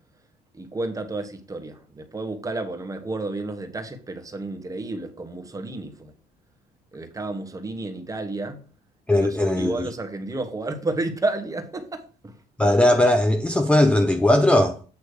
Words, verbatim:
y cuenta toda esa historia. Después buscarla porque no me acuerdo bien los detalles, pero son increíbles. Con Mussolini fue. Estaba Mussolini en Italia. En el, en el... Igual los argentinos a jugar para Italia. Pará, pará, ¿eso fue en el treinta y cuatro?